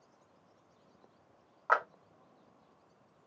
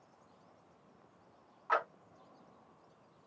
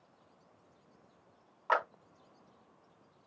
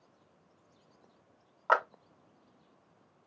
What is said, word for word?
(no speech)